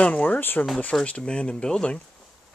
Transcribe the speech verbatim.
Worse from the first abandoned building.